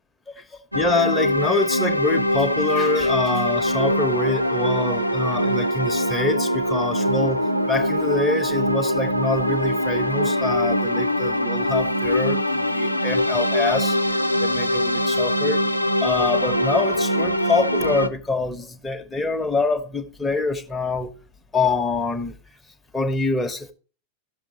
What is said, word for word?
Yeah, like now it's like very popular uh, soccer way, well, uh, like in the states because well, back in the days it was like not really famous. Uh, the league that you all have there, the M L S, the Major League Soccer. Uh, but now it's very popular because there, there are a lot of good players now on on U S